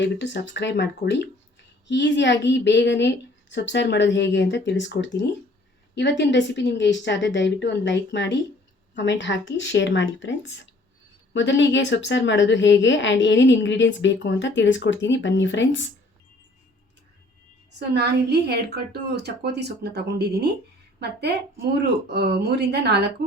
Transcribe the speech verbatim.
ದಯವಿಟ್ಟು ಸಬ್ಸ್ಕ್ರೈಬ್ ಮಾಡ್ಕೊಳ್ಳಿ. ಈಸಿಯಾಗಿ ಬೇಗನೆ ಸೊಪ್ಪು ಮಾಡೋದು ಹೇಗೆ ಅಂತ ತಿಳಿಸ್ಕೊಡ್ತೀನಿ. ಇವತ್ತಿನ ರೆಸಿಪಿ ನಿಮಗೆ ಇಷ್ಟ ಆದರೆ ದಯವಿಟ್ಟು ಒಂದು ಲೈಕ್ ಮಾಡಿ, ಕಮೆಂಟ್ ಹಾಕಿ, ಶೇರ್ ಮಾಡಿ ಫ್ರೆಂಡ್ಸ್. ಮೊದಲಿಗೆ ಸೊಪ್ಪು ಸಾರು ಮಾಡೋದು ಹೇಗೆ ಆ್ಯಂಡ್ ಏನೇನು ಇಂಗ್ರೀಡಿಯೆಂಟ್ಸ್ ಬೇಕು ಅಂತ ತಿಳಿಸ್ಕೊಡ್ತೀನಿ, ಬನ್ನಿ ಫ್ರೆಂಡ್ಸ್. ಸೊ ನಾನಿಲ್ಲಿ ಎರಡು ಕಟ್ಟು ಚಕ್ಕೋತಿ ಸೊಪ್ಪನ್ನ ತೊಗೊಂಡಿದ್ದೀನಿ ಮತ್ತು ಮೂರು ಮೂರಿಂದ ನಾಲ್ಕು